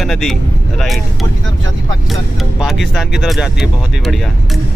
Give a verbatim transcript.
नदी राइट ऊपर की तरफ जाती है, पाकिस्तान की तरफ पाकिस्तान की तरफ जाती है। बहुत ही बढ़िया।